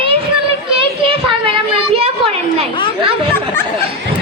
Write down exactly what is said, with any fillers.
কে কে খাবেন? আমরা বিয়ে করেন নাই।